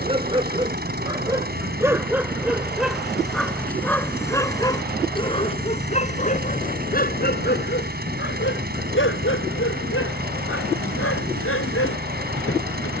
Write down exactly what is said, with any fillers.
(no speech)